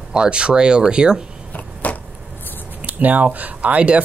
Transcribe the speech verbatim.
our tray over here. Now, I definitely